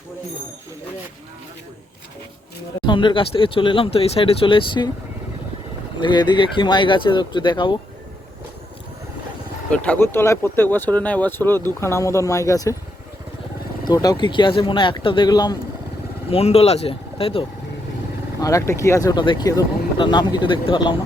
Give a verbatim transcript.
সাউন্ডের কাছ থেকে চলে এলাম, তো এই সাইডে চলে এসেছি। এদিকে কি মাইক আছে একটু দেখাবো। তো ঠাকুরতলায় প্রত্যেক বছরে না এবছরও দুখানা মতন মাইক আছে। তো ওটাও কি কী আছে মনে হয়, একটা দেখলাম মণ্ডল আছে তাই তো, আর একটা কী আছে ওটা দেখিয়ে দেবো, ওটার নাম কিছু দেখতে পারলাম না।